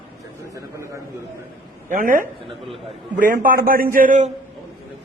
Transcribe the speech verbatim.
ఏమండి ఇప్పుడు ఏం పాట పాడించారు?